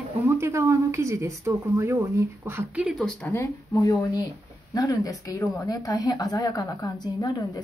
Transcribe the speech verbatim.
表側の生地ですとこのようにこうはっきりとしたね模様になるんですけど、色もね大変鮮やかな感じになるんです